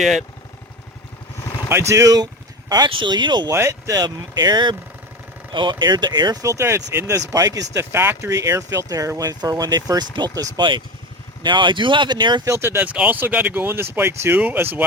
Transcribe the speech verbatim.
Shit. I do. Actually, you know what? The air, oh, air, the air filter that's in this bike is the factory air filter when for when they first built this bike. Now, I do have an air filter that's also got to go in this bike too, as well.